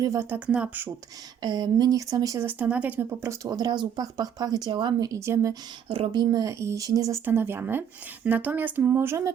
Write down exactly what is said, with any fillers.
Rywa tak naprzód. My nie chcemy się zastanawiać, my po prostu od razu pach, pach, pach działamy, idziemy, robimy i się nie zastanawiamy. Natomiast możemy